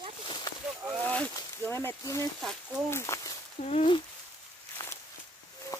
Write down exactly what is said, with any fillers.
Ay, yo me metí en el sacón. Mm.